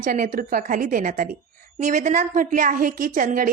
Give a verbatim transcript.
च्या नेतृत्वाखाली देण्यात आली। निवेदनात म्हटले आहे की चंदगड